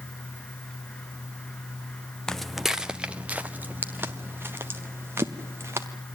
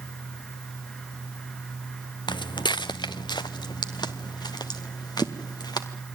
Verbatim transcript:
(no speech)